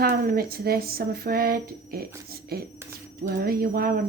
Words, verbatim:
Time limit to this, I'm afraid. It's, it's wherever you are on